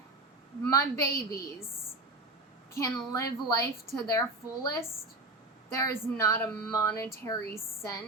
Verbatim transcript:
my babies can live life to their fullest, there is not a monetary cent